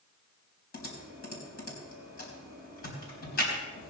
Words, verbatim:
(no speech)